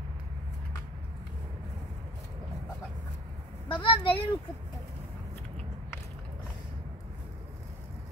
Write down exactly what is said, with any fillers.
Baba, baba benim kuttum.